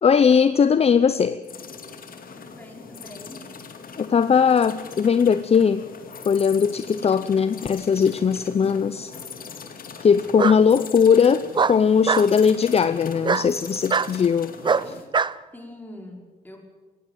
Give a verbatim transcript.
Oi, tudo bem, e você? Tudo bem também. Eu tava vendo aqui, olhando o TikTok, né, essas últimas semanas, que ficou uma loucura com o show da Lady Gaga, né? Não sei se você viu. Sim, eu